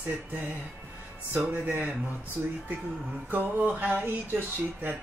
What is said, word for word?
せてそれでもついてくる後輩女子た